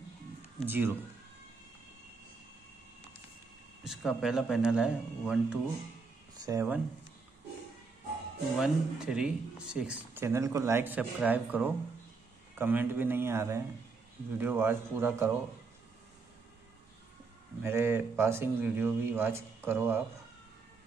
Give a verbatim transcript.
Zero. इसका पहला panel है one two seven one three six. Channel को लाइक सब्सक्राइब करो। कमेंट भी नहीं आ रहे हैं, वीडियो वॉच पूरा करो। मेरे पासिंग वीडियो भी वॉच करो आप।